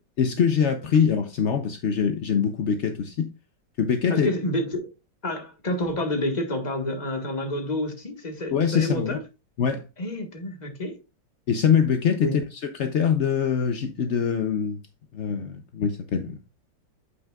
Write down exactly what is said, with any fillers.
Et ce que j'ai appris, alors c'est marrant parce que j'ai- j'aime beaucoup Beckett aussi, que Beckett Parce que est... Be- ah, quand on parle de Beckett, on parle d'Anatole Godot aussi, c'est c'est- Ouais, c'est c'est le même ça, ouais. auteur? Ouais. Eh ben, OK. Et Samuel Beckett était le secrétaire de, J- de euh, comment il s'appelle?